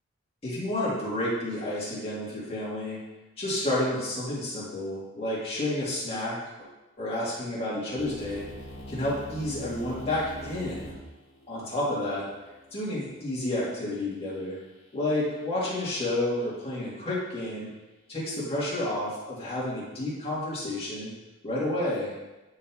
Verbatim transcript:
If you want to break the ice again with your family, just starting with something simple, like sharing a snack or asking about each other's day, can help ease everyone back in. On top of that, doing an easy activity together, like watching a show or playing a quick game, takes the pressure off of having a deep conversation right away.